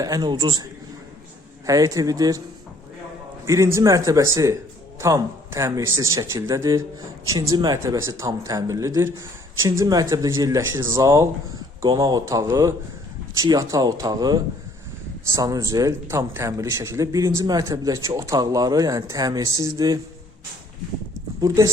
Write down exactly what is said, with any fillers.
ən ucuz həyət evidir. Birinci mərtəbəsi tam təmirsiz şəkildədir. İkinci mərtəbəsi tam təmirlidir. İkinci mərtəbədə yerləşir zal, qonaq otağı, iki yataq otağı, sanuzel tam təmirli şəkildə. Birinci mərtəbədəki otaqları yəni təmirsizdir. Burada